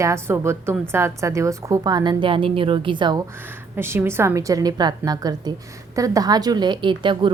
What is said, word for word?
त्यासोबत तुमचा आजचा दिवस खूप आनंदी आणि निरोगी जावो अशी मी स्वामीचरणी प्रार्थना करते. तर दहा जुलै येत्या गुरु